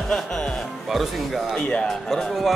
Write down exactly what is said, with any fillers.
Baru sih enggak. Iya. Baru keluar.